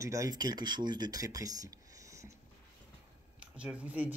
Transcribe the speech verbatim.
il arrive quelque chose de très précis. Je vous ai dit